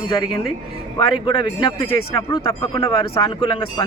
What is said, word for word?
జరిగింది. వారికి కూడా విజ్ఞప్తి చేసినప్పుడు తప్పకుండా వారు సానుకూలంగా